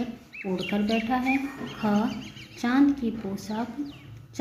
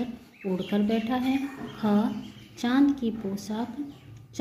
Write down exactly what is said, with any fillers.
उड़कर बैठा है। ख चांद की पोशाक